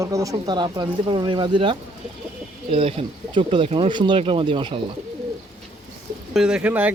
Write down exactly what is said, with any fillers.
দর্শক তারা আপনারা নিতে পারবেন এই মাদিরা। এই দেখেন চোখটা দেখেন, অনেক সুন্দর একটা মাদি মাশাআল্লাহ। এই দেখেন